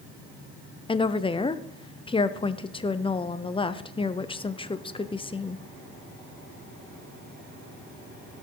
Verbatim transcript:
And over there, Pierre pointed to a knoll on the left, near which some troops could be seen.